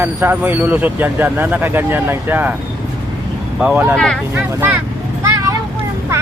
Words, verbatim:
Saan mo ilulusot yan dyan na nakaganyan lang siya? Bawal alasin yung ano.